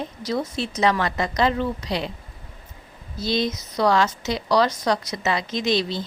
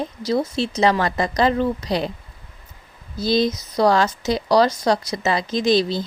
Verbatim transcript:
जो शीतला माता का रूप है। ये स्वास्थ्य और स्वच्छता की देवी